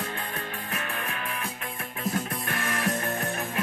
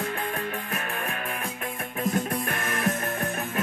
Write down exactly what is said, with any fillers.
(no speech)